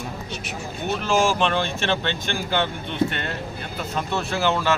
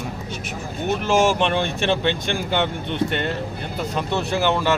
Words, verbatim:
ఊళ్ళో మనం ఇచ్చిన పెన్షన్ కార్డును చూస్తే ఎంత సంతోషంగా ఉండాలి.